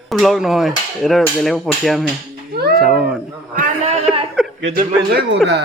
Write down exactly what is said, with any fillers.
Blog নহয়, এটা বেলেগক পঠিয়ামহে চাব মানে।